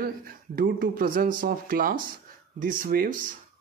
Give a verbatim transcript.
due to presence of glass, these waves